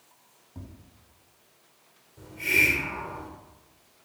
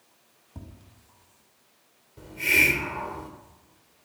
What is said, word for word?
(no speech)